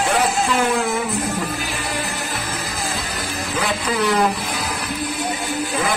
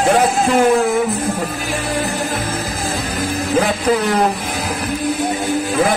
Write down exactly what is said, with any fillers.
Grazie. Grazie.